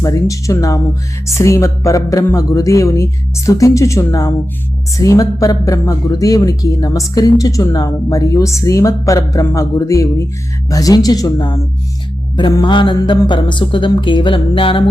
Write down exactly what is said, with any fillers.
స్మరించుచున్నాము. శ్రీమత్ పరబ్రహ్మ గురుదేవుని స్తుతించుచున్నాము. శ్రీమత్ పరబ్రహ్మ గురుదేవునికి నమస్కరించుచున్నాము మరియు శ్రీమత్ పరబ్రహ్మ గురుదేవుని భజించుచున్నాను. బ్రహ్మానందం పరమసుఖదం కేవలం జ్ఞానము